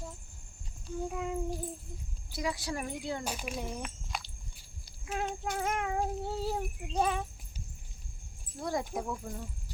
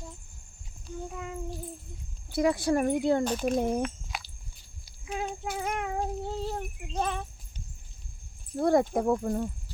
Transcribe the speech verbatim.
Rakshana video ഉണ്ടല്ലേ ദൂരത്തെ പോകുന്നു